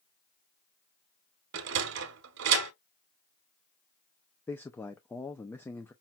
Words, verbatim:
They supplied all the missing information.